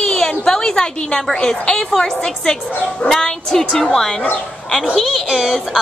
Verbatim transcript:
And Bowie's I D number is A four six six nine two two one, and he is a